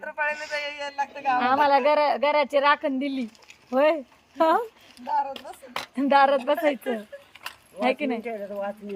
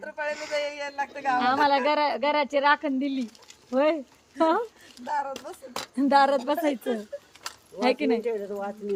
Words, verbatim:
आम्हाला घरा घराची राखण दिली होय, दारात बसायचं आहे की नाही.